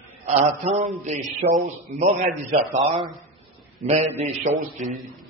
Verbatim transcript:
entendre des choses moralisateurs, mais des choses qui